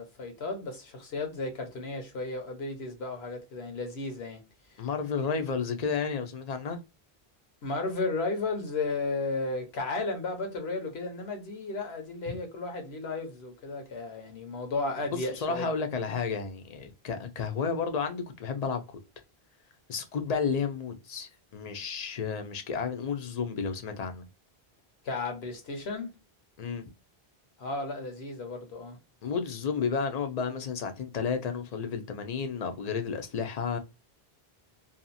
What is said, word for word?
فايتات بس شخصيات زي كرتونية شوية وابيليتيز بقى وحاجات كده يعني لذيذة يعني. مارفل رايفلز كده يعني، لو سمعت عنها. مارفل رايفلز كعالم بقى باتل رويال وكده، انما دي لا، دي اللي هي كل واحد ليه لايفز وكده ك- يعني موضوع بص اضيق بصراحة أقول شوية. لك على حاجة يعني، ك... كهواية برضو عندي كنت بحب ألعب كود. بس كود بقى اللي هي مودز، مش مش ك- عارف مود الزومبي لو سمعت عنه. كبلاي ستيشن. امم اه لا لذيذة برضو اه. مود الزومبي بقى نقعد بقى مثلا ساعتين تلاتة، نوصل ليفل تمانين، أبجريد الأسلحة.